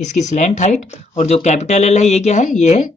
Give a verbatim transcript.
इसकी slant height, और जो कैपिटल एल है ये क्या है, ये है